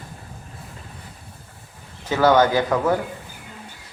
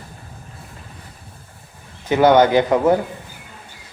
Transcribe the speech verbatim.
કેટલા વાગ્યા ખબર?